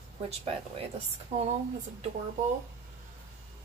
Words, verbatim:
which, by the way, this kimono is adorable.